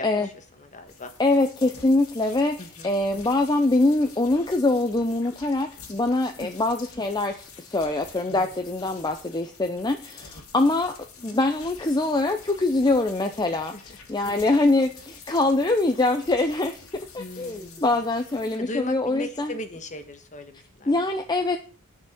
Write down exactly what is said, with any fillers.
yaklaşıyor sana galiba. Evet, kesinlikle ve e, bazen benim onun kızı olduğumu unutarak bana e, bazı şeyler söylüyor. Atıyorum dertlerinden bahsediyor, hislerinden. Ama ben onun kızı olarak çok üzülüyorum mesela. Yani hani kaldıramayacağım şeyler bazen söylemiş oluyor. O yüzden istemediğin şeyleri söylemişler. Yani evet,